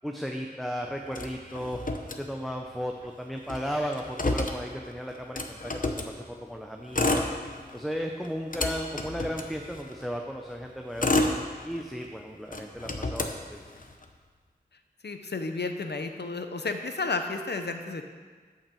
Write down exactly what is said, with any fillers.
pulserita, recuerdito, se tomaban fotos, también pagaban a fotógrafos ahí que tenían la cámara instantánea para tomarse fotos con las amigas. Entonces es como, un gran, como una gran fiesta donde se va a conocer gente nueva y sí, pues la gente la pasa bastante bien. Sí, se divierten ahí todo. O sea, empieza la fiesta desde antes de